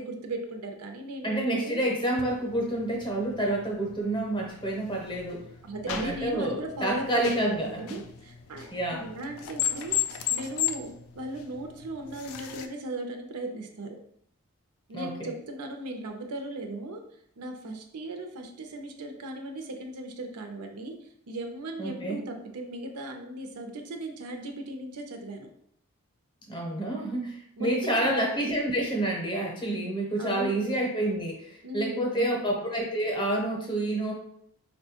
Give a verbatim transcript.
గుర్తుపెట్టుకుంటారు. కానీ నేను అంటే నెక్స్ట్ డే ఎగ్జామ్ వరకు గుర్తుంటే చాలు, తర్వాత గుర్తున్నా మర్చిపోయినా పర్లేదు అదే అన్నట్టు నేను అది కూడా ఫాలో తాత్కాలికంగా. యా మ్యాథ్స్ అయితే నేను వాళ్ళు నోట్స్‌లో ఉన్న ఉన్నట్టుగానే చదవడానికి ప్రయత్నిస్తారు. నేను ఓకే. చెప్తున్నాను, మీరు నమ్ముతారో లేదో, నా ఫస్ట్ ఇయర్ ఫస్ట్ సెమిస్టర్ కానివ్వండి, సెకండ్ సెమిస్టర్ కానివ్వండి, ఎం వన్, ఎం ఓకే. టూ తప్పితే మిగతా అన్ని సబ్జెక్ట్స్ నేను చాట్ జీపీటీ నుంచే చదివాను. అవునా? మీరు మొత్తం చాలా చా లక్కీ జనరేషన్ అండి యాక్చువల్లీ. మీకు చాలా అవును. ఈజీ అయిపోయింది. హ్మ్. లేకపోతే ఒకప్పుడైతే ఆ నోట్స్, ఈ నోట్స్